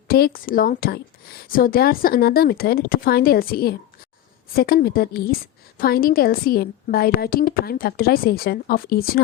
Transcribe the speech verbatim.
takes long time. So there's another method to find the L C M. Second method is finding the L C M by writing the prime factorization of each number.